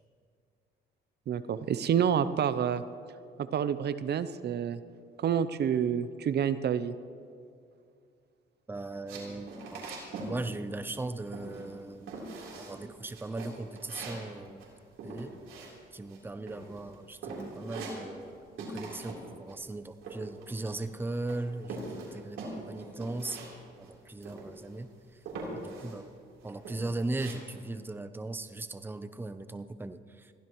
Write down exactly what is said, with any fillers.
D'accord. Et sinon, à part, euh, à part le breakdance, euh, comment tu, tu gagnes ta vie? Bah, euh, moi, j'ai eu la chance de d'avoir décroché pas mal de compétitions euh, dans le pays qui m'ont permis d'avoir justement pas mal de, de connexions pour pouvoir enseigner dans plusieurs, plusieurs écoles. J'ai intégré des compagnies de danse pendant plusieurs euh, années. Et du coup, bah, pendant plusieurs années, j'ai pu vivre de la danse juste en faisant des cours et en étant en compagnie.